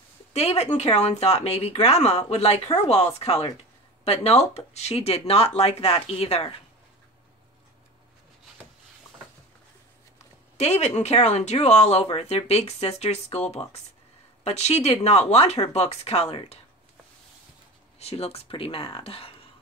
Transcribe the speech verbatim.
David and Carolyn thought maybe Grandma would like her walls colored, but nope, she did not like that either. David and Carolyn drew all over their big sister's school books, but she did not want her books colored. She looks pretty mad.